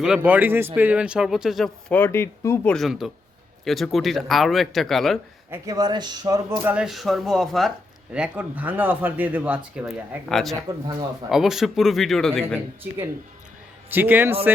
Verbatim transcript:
এগুলো body size পেয়ে যাবেন সর্বোচ্চ ফর্টি টু পর্যন্ত। এ হচ্ছে কোটির আরও একটা কালার, একেবারে সর্বকালের সর্ব অফার, রেকর্ড ভাঙা অফার দিয়ে দেবো আজকে ভাইয়া, একদম রেকর্ড ভাঙা অফার। অবশ্যই পুরো ভিডিওটা দেখবেন। Chicken chicken